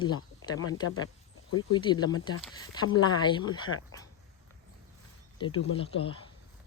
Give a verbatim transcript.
หรอกแต่มันจะแบบคุยคุยดินแล้วมันจะทำลายมันหักเดี๋ยวดูมะละกอ